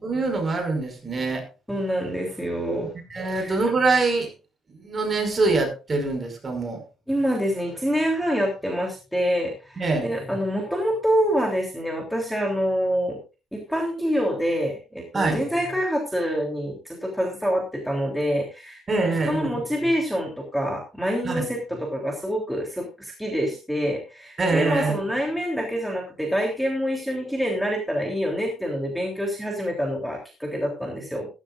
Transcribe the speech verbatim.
そういうのがあるんですね。そうなんですよ。えー、どのぐらいの年数やってるんですか、も今ですね、いちねんはんやってまして、う。で、あねの、もともとはですね、私、あの、一般企業で、えっと、はい。人材開発にずっと携わってたので、えその人のモチえ、ベーションとか、マインドセットとかがすごくす好きでして、えで、まあ、そのえ、内面だけじゃなくて、外見も一緒に綺麗になれたらいいよねっていうので、勉強し始めたのがきっかけだったんですよ。